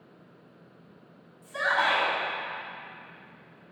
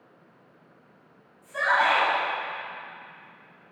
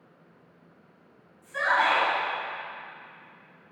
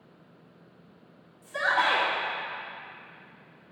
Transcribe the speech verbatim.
(no speech)